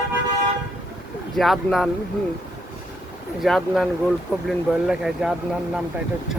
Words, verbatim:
যে আদনান হুম যে আদনান গোল প্রবলেম বল লেখায় যে আদনান নামটা এটা হচ্ছে